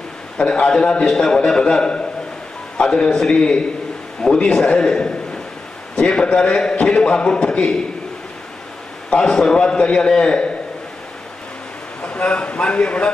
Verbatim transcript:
અને આજના દેશના વડાપ્રધાન આદરણીય શ્રી મોદી સાહેબે જે પ્રકારે ખેલ મહાકુંભ થકી આ શરૂઆત કરી અને આપણા માનનીય વડા